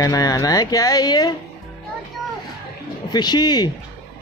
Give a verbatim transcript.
नया आना है, क्या है ये? फिशी।